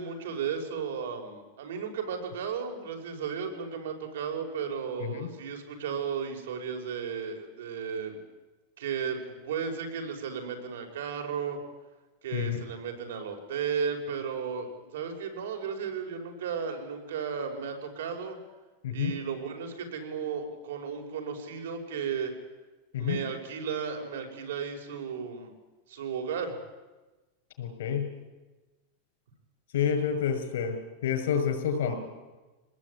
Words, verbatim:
mucho de eso. A mí nunca me ha tocado, gracias a Dios, nunca me ha tocado, pero uh-huh. sí he escuchado historias de, de que puede ser que se le meten al carro, que uh-huh. se le meten al hotel, pero ¿sabes qué? No, gracias a Dios, yo nunca, nunca me ha tocado. Uh-huh. Y lo bueno es que tengo con un conocido que uh-huh. me alquila, me alquila ahí su, su hogar. Ok. Sí, este, y estos, estos